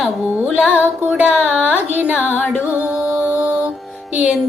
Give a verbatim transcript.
ఊలాకుడాగినాడు.